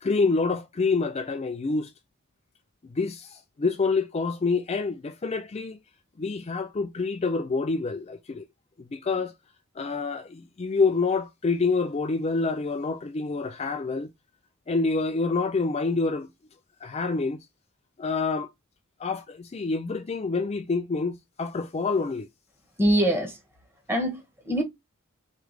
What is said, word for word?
cream, lot of cream at that time I used. This this only caused me. And definitely we have to treat our body well actually, because uh, if you're not treating your body well, or you're not treating your hair well, and you're you're not your mind your hair means, um, after see everything when we think means after fall only. Yes. And